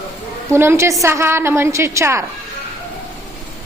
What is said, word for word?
पूनमचे सहा, नमनचे चार.